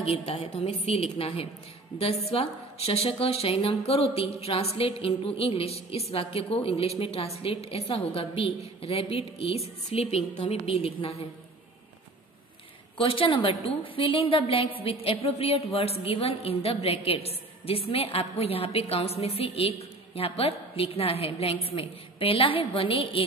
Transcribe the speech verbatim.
गिरता है, तो हमें सी लिखना है। दसवां, शशक शयनम करोति ट्रांसलेट इनटू इंग्लिश, इस वाक्य को इंग्लिश में ट्रांसलेट ऐसा होगा बी, रैबिट इज स्लीपिंग, तो हमें बी लिखना है। Question number two, fill in the blanks with appropriate words given in the brackets, जिसमें आपको यहाँ पे काउंट्स में से एक यहाँ पर लिखना है ब्लैंक्स में। पहला है वने एक